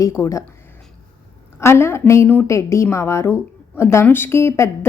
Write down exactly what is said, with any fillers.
కూడా. అలా నేను, టెడ్డీ, మా వారు ధనుష్కి పెద్ద